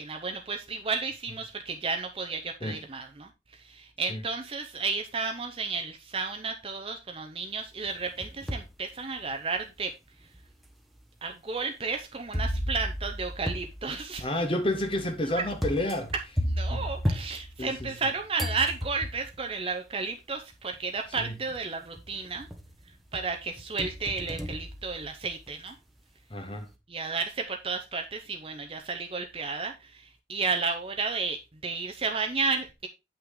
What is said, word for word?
Bueno, pues igual lo hicimos porque ya no podía yo pedir sí. más, ¿no? Entonces sí. ahí estábamos en el sauna todos con los niños y de repente se empiezan a agarrar de a golpes con unas plantas de eucaliptos. Ah, yo pensé que se empezaron a pelear. No, se sí, empezaron sí. a dar golpes con el eucalipto porque era parte sí. de la rutina para que suelte el eucalipto el aceite, ¿no? Ajá. Y a darse por todas partes y bueno, ya salí golpeada y a la hora de, de irse a bañar